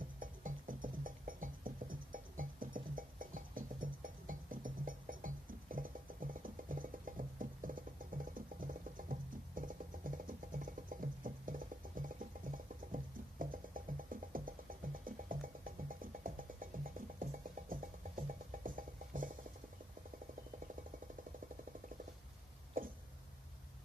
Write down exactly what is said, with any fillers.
(no speech)